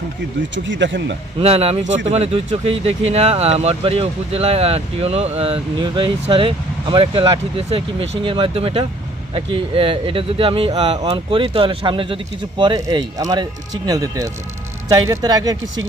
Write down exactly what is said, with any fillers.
কি দুই চোখেই দেখেন না? না না, আমি বর্তমানে দুই চোখেই দেখি না। মঠবাড়িয়া উপজেলায় টিওনো নির্বাহী স্যারে আমার একটা লাঠি দিয়েছে কি মেশিনের মাধ্যমে, এটা কি এটা যদি আমি অন করি তাহলে সামনে যদি কিছু পরে এই আমার সিগন্যাল দিতে আছে। চার রাতের আগে আর কি